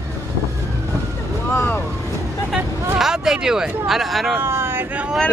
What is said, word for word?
Whoa. How'd they do it? I don't, I don't,